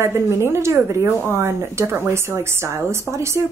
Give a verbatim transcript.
I've been meaning to do a video on different ways to like style this bodysuit.